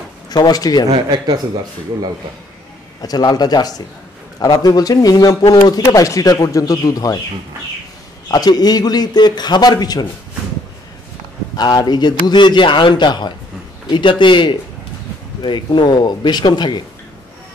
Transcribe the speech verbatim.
সব অস্ট্রেলিয়ান? হ্যাঁ, একটা আছে জার্সি, ও লালটা। আচ্ছা, লালটা জার্সি। আর আপনি বলছেন মিনিমাম পনেরো থেকে বাইশ লিটার পর্যন্ত দুধ হয়। আচ্ছা, এইগুলিতে খাবার পিছনে আর এই যে দুধে যে আয়নটা হয়, এইটাতে কোনো বেশ কম থাকে?